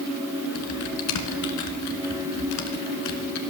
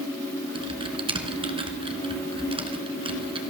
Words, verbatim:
(no speech)